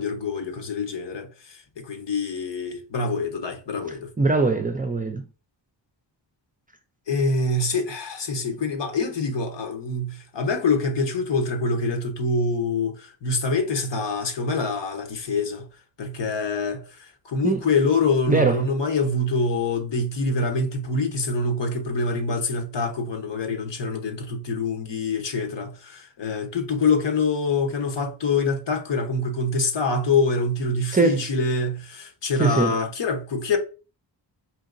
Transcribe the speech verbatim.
di orgoglio, cose del genere. E quindi bravo Edo, dai, bravo Edo. Bravo Edo, bravo Edo. E sì, sì, sì, quindi ma io ti dico, a, a me quello che è piaciuto, oltre a quello che hai detto tu giustamente, è stata secondo me la, la difesa, perché Mm, comunque loro non non vero? hanno mai avuto dei tiri veramente puliti se non un qualche problema a rimbalzo in attacco, quando magari non c'erano dentro tutti i lunghi, eccetera. Eh, tutto quello che hanno, che hanno fatto in attacco era comunque contestato, era un tiro Sì, difficile, sì, sì. c'era... Chi era, chi